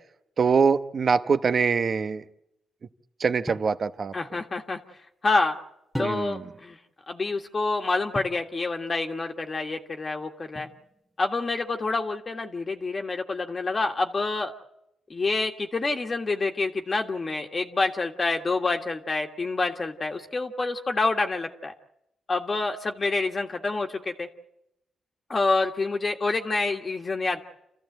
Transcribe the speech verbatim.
तो वो नाक को तने चने चबवाता था आपको। हाँ, तो हुँ। अभी उसको मालूम पड़ गया कि ये बंदा इग्नोर कर रहा है, ये कर रहा है, वो कर रहा है। अब मेरे को थोड़ा बोलते हैं ना धीरे-धीरे मेरे को लगने लगा अब ये कितने रीज़न दे-दे के कितना दूँ मैं? एक बार चलता है, दो बार चलता है, तीन बार चलता है, उसके ऊपर उसको डाउट आने लगता है। अब सब मेरे रीज़न खत्म हो चुके थे और फिर मुझे और एक नया रीज़न याद